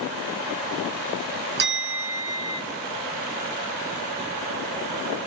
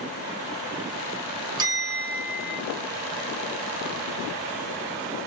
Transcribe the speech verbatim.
(no speech)